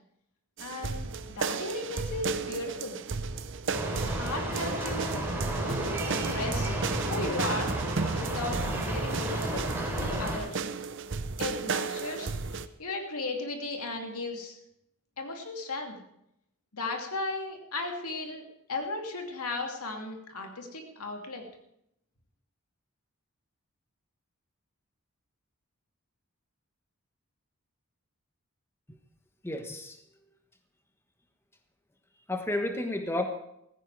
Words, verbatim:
Creativity and gives emotional strength. That's why I feel everyone should have some artistic outlet. Yes. After everything we talk,